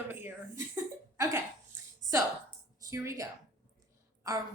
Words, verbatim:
over here. Okay, so here we go. Our